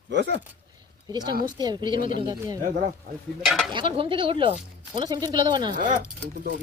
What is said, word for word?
ফ্রিজটা মুছতে হবে, ফ্রিজের মধ্যে ঢোকাতে হবে। এখন ঘুম থেকে উঠলো, কোনো সিমটম তুলে দেবো না।